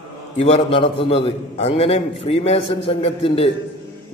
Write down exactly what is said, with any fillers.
ഇവർ നടത്തുന്നത്. അങ്ങനെ ഫ്രീമേസൺ സംഘത്തിന്റെ